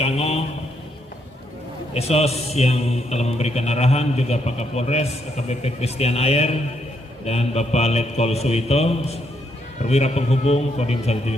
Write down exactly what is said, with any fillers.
Esos yang telah memberikan arahan, juga Pak Kapolres, A K B P Christian Ayer, dan Bapak Letkol Suito, perwira penghubung Kodim satu